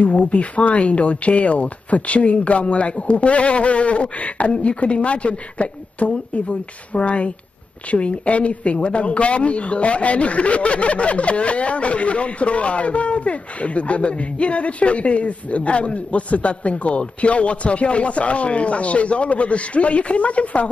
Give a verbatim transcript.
you will be fined or jailed for chewing gum. We're like, whoa. And you could imagine, like, don't even try chewing anything, whether don't gum or anything. In Nigeria, so we don't throw our... About it. The, the, the, and, you know, the truth is... Um, what's that thing called? Pure water. Pure water. Sachets. Oh. Sachets all over the street. But you can imagine for a